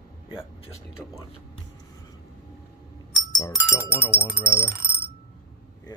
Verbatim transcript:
Yeah, just need a one. Or shot one oh one rather. Yeah.